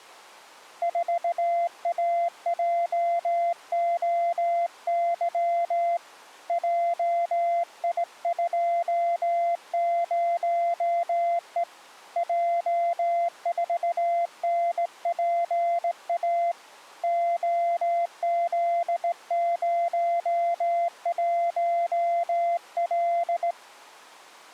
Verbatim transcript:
(no speech)